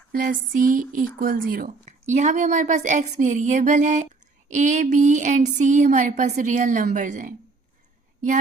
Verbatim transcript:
Plus सी equal zero. यहाँ पे हमारे पास x वेरिएबल है, a, b एंड c हमारे पास रियल नंबर्स हैं।